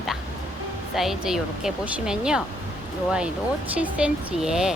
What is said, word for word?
사이즈 이렇게 보시면요, 이 아이도 칠 센티미터에